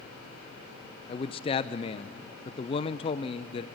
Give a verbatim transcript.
I would stab the man, but the woman told me that